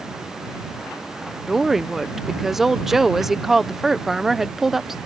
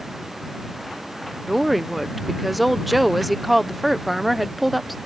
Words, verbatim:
Rory would, because old Joe, as he called the fruit farmer, had pulled up